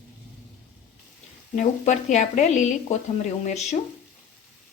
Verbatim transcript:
અને ઉપરથી આપણે લીલી કોથમરી ઉમેરશું.